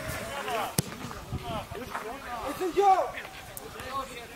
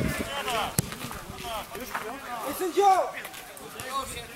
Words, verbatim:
It's a joke!